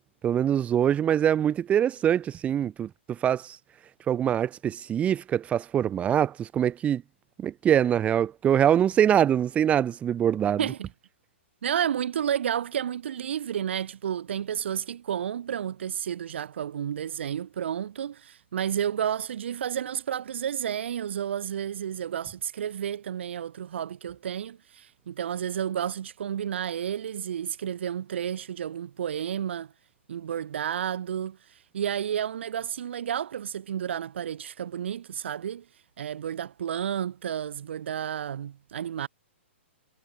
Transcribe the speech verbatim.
Pelo menos hoje, mas é muito interessante, assim. Tu, tu faz, tipo, alguma arte específica, tu faz formatos, como é que, como é que é, na real? Porque eu, real, não sei nada, não sei nada sobre bordado. Não, é muito legal porque é muito livre, né? Tipo, tem pessoas que compram o tecido já com algum desenho pronto, mas eu gosto de fazer meus próprios desenhos, ou às vezes eu gosto de escrever também, é outro hobby que eu tenho. Então, às vezes eu gosto de combinar eles e escrever um trecho de algum poema em bordado. E aí é um negocinho legal para você pendurar na parede, fica bonito, sabe? É, bordar plantas, bordar animais.